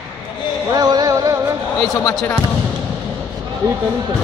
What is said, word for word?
Olé, olé, olé, olé. Edson Mascherano. Listo, listo.